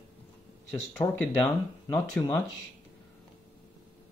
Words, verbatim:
Just torque it down, not too much.